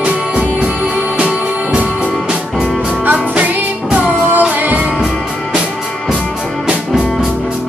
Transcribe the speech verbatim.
I'm free falling.